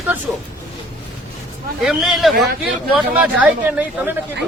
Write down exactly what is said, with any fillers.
કરશો એમને એટલે વકીલ કોર્ટમાં જાય કે નહીં તમે નક્કી કરો.